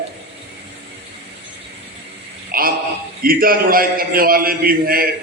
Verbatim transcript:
आप ईटा जोड़ाई करने वाले भी हैं,